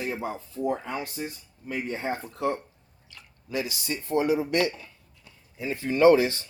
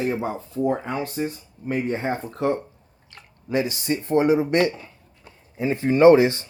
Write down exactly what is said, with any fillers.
about four ounces, maybe a half a cup. Let it sit for a little bit. And if you notice,